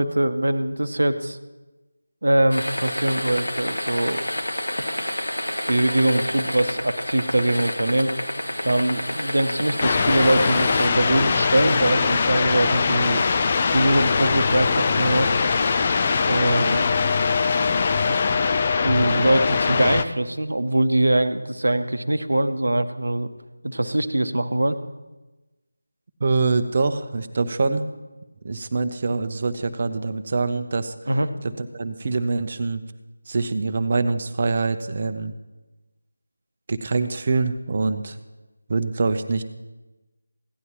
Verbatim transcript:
Wenn das jetzt ähm, passieren sollte, so die Regierung tut was aktiv dagegen unternehmen, dann denkst du nicht, dass die beeinflussen, obwohl die das eigentlich nicht wollen, sondern einfach nur etwas Richtiges machen wollen? Äh, doch, ich glaube schon. Das meinte ich ja, also das wollte ich ja gerade damit sagen, dass ich Mhm. glaube, da werden viele Menschen sich in ihrer Meinungsfreiheit ähm, gekränkt fühlen und würden, glaube ich, nicht